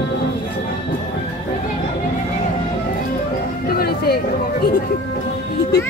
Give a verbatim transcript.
Coba lu sih.